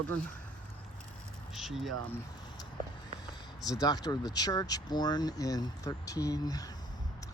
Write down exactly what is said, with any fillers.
children. She um, is a doctor of the church, born in thirteen